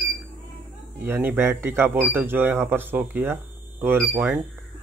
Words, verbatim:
यानी बैटरी का वोल्टेज जो है यहाँ पर शो किया ट्वेल्व पॉइंट